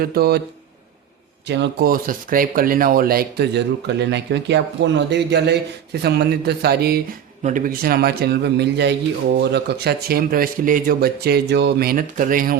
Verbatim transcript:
तो चैनल को सब्सक्राइब कर लेना और लाइक तो ज़रूर कर लेना, क्योंकि आपको नवोदय विद्यालय से संबंधित सारी नोटिफिकेशन हमारे चैनल पर मिल जाएगी। और कक्षा छः में प्रवेश के लिए जो बच्चे जो मेहनत कर रहे हैं